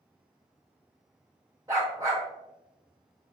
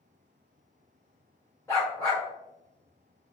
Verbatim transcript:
(no speech)